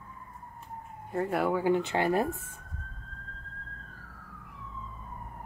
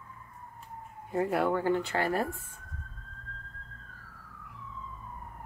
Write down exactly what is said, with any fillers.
Here we go. We're going to try this.